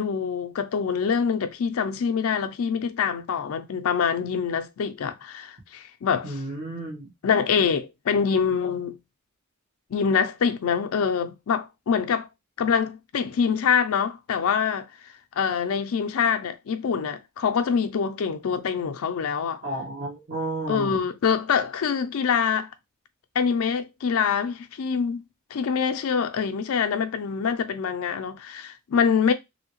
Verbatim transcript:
ดูการ์ตูนเรื่องหนึ่ง แต่พี่จำชื่อไม่ได้ แล้วพี่ไม่ได้ตามต่อ มันเป็นประมาณยิมนาสติกอะ แบบ อืม นางเอกเป็นยิม ยิมนาสติกมั้ง เออ แบบเหมือนกับกำลังติดทีมชาติเนาะ แต่ว่า เอ่อ ในทีมชาติเนี่ย ญี่ปุ่นน่ะ เขาก็จะมีตัวเก่งตัวเต็งของเขาอยู่แล้วอะ อ๋อ เออ แล้ว แต่คือกีฬาอนิเมะ กีฬา พี่ พี่ก็ไม่ได้เชื่อ เอ๊ย ไม่ใช่ อันนั้นมันเป็น น่าจะเป็น Manga เนาะ มันไม่